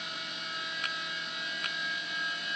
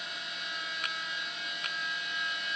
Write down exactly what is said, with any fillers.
(no speech)